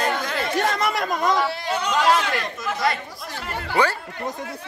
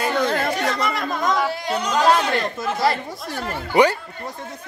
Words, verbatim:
Oi? O que você decide?